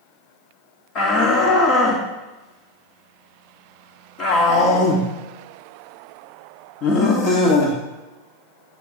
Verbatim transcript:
Ow!